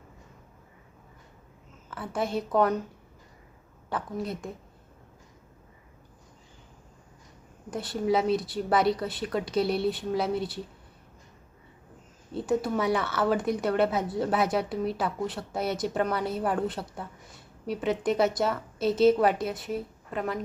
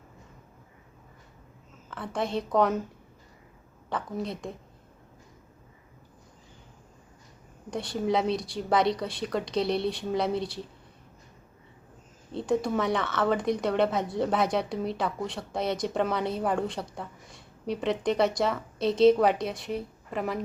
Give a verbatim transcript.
आता हे कॉर्न टाकून घेते. इथं शिमला मिरची, बारीक अशी कट केलेली शिमला मिरची. इथं तुम्हाला आवडतील तेवढ्या भाज भाज्या तुम्ही टाकू शकता. याचे प्रमाणही वाढवू शकता. मी प्रत्येकाच्या एक एक वाटी असे प्रमाण